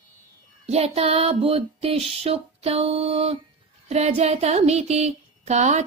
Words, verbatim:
यथा बुद्धिः शुक्तौ रजतमिति काचित्